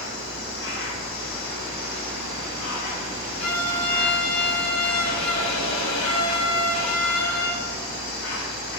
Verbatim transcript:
(no speech)